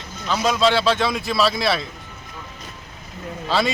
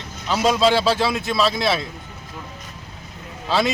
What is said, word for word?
अंमलबजावणीची मागणी आहे आणि